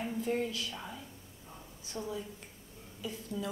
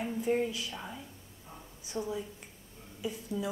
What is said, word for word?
I'm very shy, so like if no